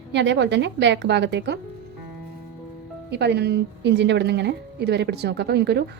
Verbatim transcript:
ഇനി അതേപോലെ തന്നെ ബാക്ക് ഭാഗത്തേക്കും ഈ പതിനൊന്ന് ഇഞ്ചിൻ്റെ ഇവിടെ നിന്ന് ഇങ്ങനെ ഇതുവരെ പിടിച്ച് നോക്കുക. അപ്പോൾ എനിക്കൊരു